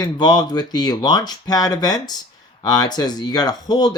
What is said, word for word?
involved with the Launchpad event. Uh, it says you got to hold